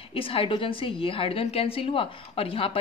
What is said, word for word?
इस हाइड्रोजन से ये हाइड्रोजन कैंसिल हुआ और यहाँ पर